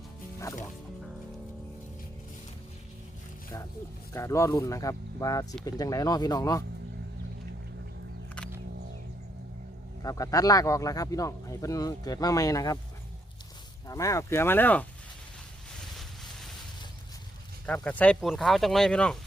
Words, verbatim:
ตัดออกกะกะรอรุ่นนะครับว่าสิเป็นจังไหนเนาะพี่น้องเนาะครับกะตัดรากออกแล้วครับพี่น้องให้เพิ่นเกิดมาใหม่นะครับมาเอาเกลือมาแล้วครับกะใส่ปูนขาวจังหน่อยพี่น้อง